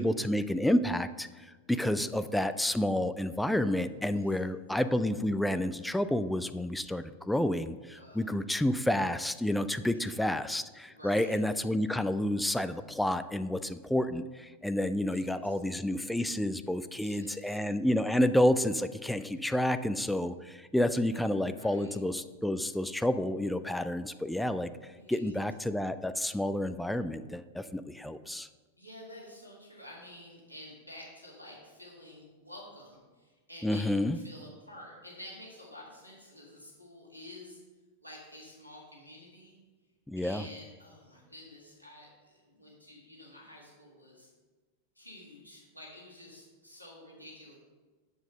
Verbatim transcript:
able to make an impact because of that small environment. And where I believe we ran into trouble was when we started growing, we grew too fast, you know, too big too fast. Right. And that's when you kind of lose sight of the plot and what's important. And then, you know, you got all these new faces, both kids and, you know, and adults. And it's like you can't keep track. And so, yeah, that's when you kind of like fall into those those those trouble, you know, patterns. But yeah, like getting back to that that smaller environment that definitely helps. Yeah, that is so true. I mean, and back to like feeling welcome and able to Hmm. feel a part. And that makes a lot of sense because the school is like a small community. Yeah. And oh my goodness, I went to, you know, my high school was huge. Like it was just so ridiculous.